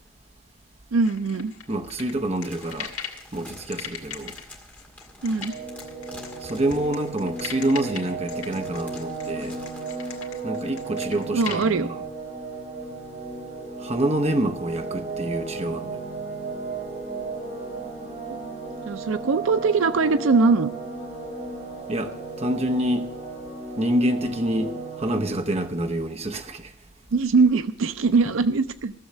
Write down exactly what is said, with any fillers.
うんうん。まあ薬とか飲んでるからもう落ち着きはするけど、うん。それもなんかもう薬飲まずになんかやっていけないかなと思って、なんか一個治療としてあるあ、あるよ。のが鼻の粘膜を焼くっていう治療なんだよ。でもそれ根本的な解決になんの？いや、単純に人間的に鼻水が出なくなるようにするだけ。人間的に鼻水が。